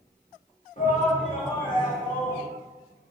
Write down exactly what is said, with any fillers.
(no speech)